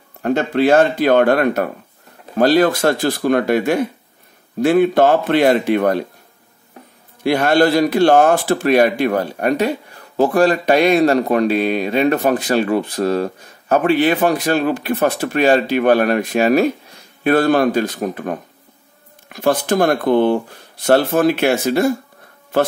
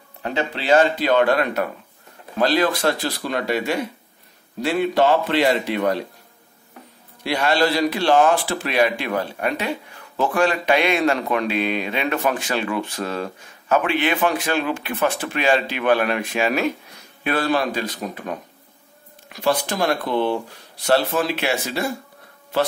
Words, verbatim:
అంటే priority order అంటాం. మళ్ళీ ఒకసారి చూసుకున్నట్టయితే దీనికి టాప్ ప్రియారిటీ ఇవ్వాలి, ఈ హాలోజన్కి లాస్ట్ ప్రియారిటీ ఇవ్వాలి. అంటే ఒకవేళ టై అయిందనుకోండి రెండు ఫంక్షనల్ గ్రూప్స్, అప్పుడు ఏ ఫంక్షనల్ గ్రూప్కి ఫస్ట్ ప్రియారిటీ ఇవ్వాలనే విషయాన్ని ఈరోజు మనం తెలుసుకుంటున్నాం. ఫస్ట్ మనకు సల్ఫోనిక్ యాసిడ్